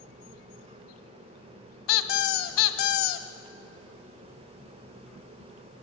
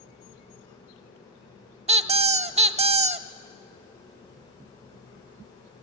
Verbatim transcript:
(no speech)